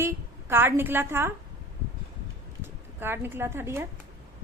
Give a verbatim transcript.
card निकला था card निकला था डियर